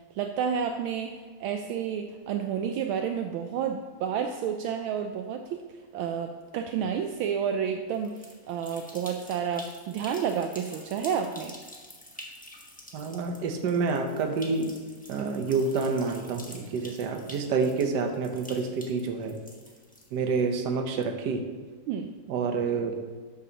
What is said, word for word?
लगता है आपने ऐसे अनहोनी के बारे में बहुत बार सोचा है और बहुत ही कठिनाई से और एकदम बहुत सारा ध्यान लगा के सोचा है आपने। इसमें मैं आपका भी योगदान मानता हूँ कि जैसे आप जिस तरीके से आपने अपनी परिस्थिति जो है मेरे समक्ष रखी और